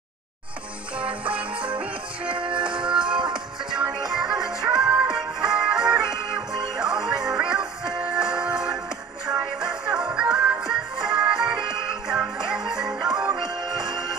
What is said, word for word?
Can't wait to meet you. So join the animatronic family. We open real soon. Try your best to hold on to sanity. Come get to know me.